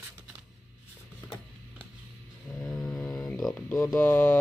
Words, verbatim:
And blah, blah, blah, blah.